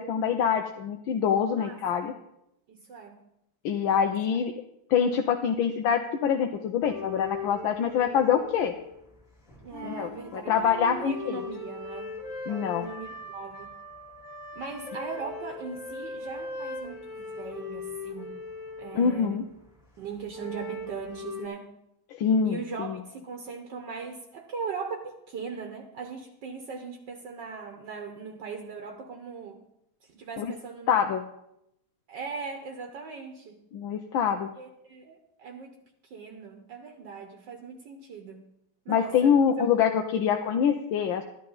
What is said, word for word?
questão da idade, tem muito idoso na Itália. Isso é. E aí tem, tipo assim, tem cidades que, por exemplo, tudo bem, você vai morar naquela cidade, mas você vai fazer o quê? É, é, vai trabalhar com o quê? Né? Não. Mas a Europa em si já é um país muito velho, assim, é, uhum. em questão de habitantes, né? Sim, e os jovens sim. se concentram mais... É porque a Europa é pequena, né? A gente pensa, a gente pensa na, na, num país da Europa como se estivesse pensando... No estado. No... É, exatamente. No estado. É, é muito pequeno, é verdade, faz muito sentido. Mas Nossa, tem um, um lugar que eu queria conhecer,